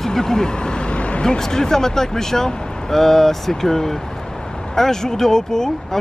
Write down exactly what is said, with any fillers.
de courir. Donc ce que je vais faire maintenant avec mes chiens, euh, c'est que un jour de repos, un